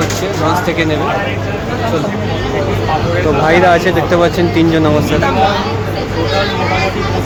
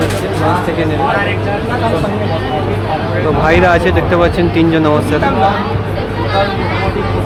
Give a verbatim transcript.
হচ্ছে লঞ্চ থেকে নেবে। তো ভাইরা আছে দেখতে পাচ্ছেন তিনজন আমার সাথে।